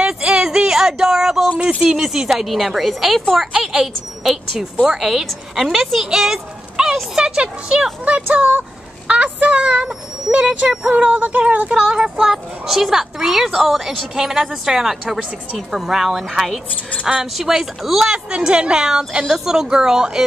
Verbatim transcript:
This is the adorable Missy. Missy's I D number is A four eight eight eight two four eight. And Missy is a, such a cute little awesome miniature poodle. Look at her, look at all her fluff. She's about three years old and she came in as a stray on October sixteenth from Rowland Heights. Um, she weighs less than ten pounds and this little girl is